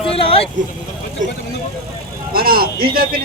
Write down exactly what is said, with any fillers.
మన బీజేపీ